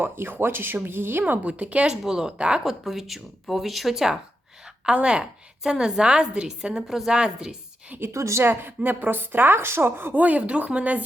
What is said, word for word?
і хоче, щоб її, мабуть, таке ж було, так, от по, відчу... по відчуттях. Але це не заздрість, це не про заздрість. І тут же не про страх, що «Ой, а вдруг мене